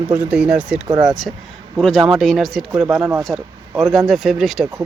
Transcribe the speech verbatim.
পর্যন্ত inner set করা আছে, পুরো জামাটা ইনার সেট করে বানানো আছে। আর অর্গানজা ফেব্রিক্সটা খুব